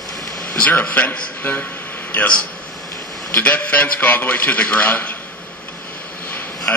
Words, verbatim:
Is there a fence there? Yes. Did that fence go all the way to the garage? I